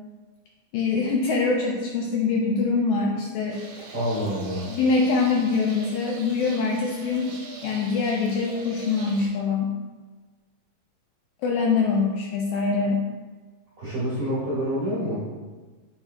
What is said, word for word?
Bir terör çatışması gibi bir durum var. İşte Allah Allah. bir mekana gidiyorum mesela. Duyuyorum ertesi gün yani diğer gece kurşunlanmış falan. Ölenler olmuş vesaire. Kuşadası'nda o kadar oluyor mu?